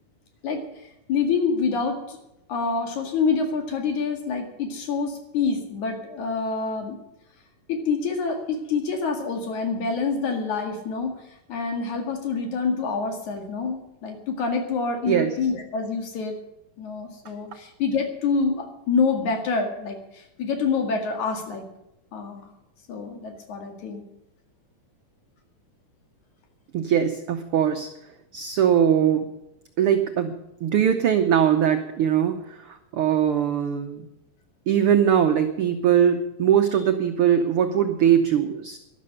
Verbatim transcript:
Like living without uh, social media for thirty days, like it shows peace, but uh, it teaches us it teaches us also and balance the life, no, and help us to return to ourselves, no, like to connect to our inner Yes. peace, as you said, no. So we get to know better, like we get to know better us, like uh, so that's what I think. Yes, of course. So, like, uh, do you think now that, you know, uh, even now, like people, most of the people, what would they choose?